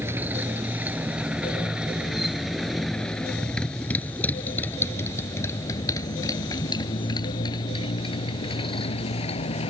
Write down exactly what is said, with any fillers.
(no speech)